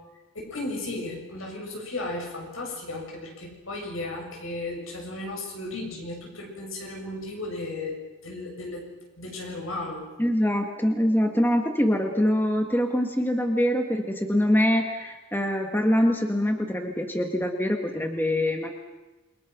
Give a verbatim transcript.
E quindi sì, la filosofia è fantastica anche perché poi è anche, cioè sono le nostre origini, è tutto il pensiero evolutivo de- del, del- del genere umano. Esatto, esatto. No, infatti guarda, te lo, te lo consiglio davvero perché secondo me, eh, parlando, secondo me potrebbe piacerti davvero, potrebbe